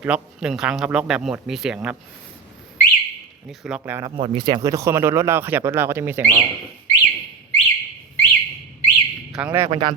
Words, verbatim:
ล็อกหนึ่งครั้งครับล็อกแบบโหมดมีเสียงครับอันนี้คือล็อกแล้วนะครับโหมดมีเสียงคือทุกคนมาโดนรถเราขยับรถเราก็จะมีเสียงร้องครั้งแรกเป็นการ